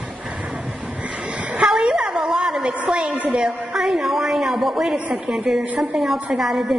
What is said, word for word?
Howie, you have a lot of explaining to do. I know, I know, but wait a second, Andrew. There's something else I gotta do.